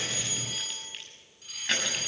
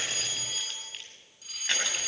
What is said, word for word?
(no speech)